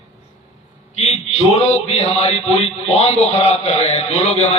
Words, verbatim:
कि जो लोग भी हमारी पूरी कौम को खराब कर रहे हैं, जो लोग भी हमारी